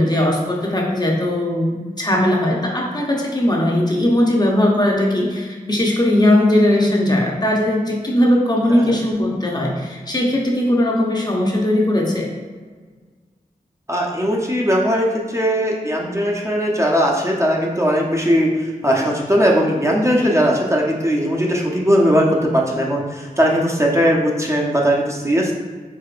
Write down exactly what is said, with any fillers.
যে অস্পষ্ট থাকতে যে এত ঝামেলা হয়। তা আপনার কাছে কি মনে হয় এই যে ইমোজি ব্যবহার করাটা কি বিশেষ করে ইয়াং জেনারেশন যারা তাদের যে কিভাবে আচ্ছা। কমিউনিকেশন করতে হয়, সেই ক্ষেত্রে কি কোন রকমের সমস্যা তৈরি করেছে? আ ইমোজি ব্যবহারের ক্ষেত্রে ইয়াং জেনারেশন এর যারা আছে তারা কিন্তু অনেক বেশি আ সচেতন এবং ইয়াং জেনারেশন যারা আছে তারা কিন্তু ইমোজিটা সঠিকভাবে ব্যবহার করতে পারছে না এবং তারা কিন্তু স্যাটায়ার বুঝছেন বা তারা কিন্তু সিরিয়াস